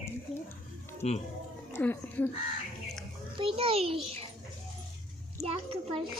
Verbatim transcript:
Hmm. Pinay. Dah ke